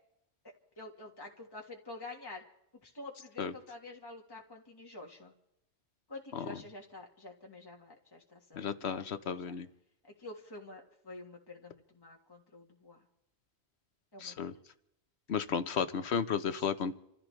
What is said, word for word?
Ele, ele, aquilo está feito para ele ganhar. Porque estou a prever que ele Certo. talvez vá lutar com o Anthony Joshua. O Anthony Oh, Joshua já está, já, também já, vai, já está-se a já está, já está já. velho. Aquilo foi uma, foi uma perda muito má contra o Dubois. É uma pena. Certo. Mas pronto, Fátima, foi um prazer falar contigo.